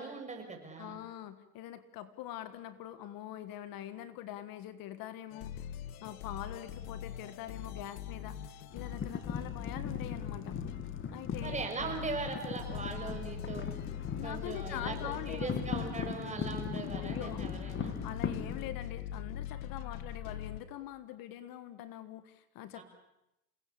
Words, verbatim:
ఉండదు కదా! ఆ! ఏదైనా కప్పు వాడుతున్నప్పుడు అమ్మో! ఇదేమన్నా అయిందనుకో డ్యామేజ్ తిడతారేమో, ఆహ్, పాలు ఒలికిపోతే తిడతారేమో గ్యాస్ మీద. ఇలా రకరకాల భయాలుండేయనమాట. అయితే మరి ఎలా ఉండేవారసల వాళ్ళు నీతో? నాకైతే చాలా బాగుండేది. సీరియస్‌గా ఉండడం అలా ఉండేవారా లేదా ఎవరైనా? అలా ఏం లేదండి. అందరూ చక్కగా మాట్లాడేవాళ్ళు. "ఎందుకమ్మా అంత బిడియంగా ఉంటన్నావు? ఆహ్, చక్"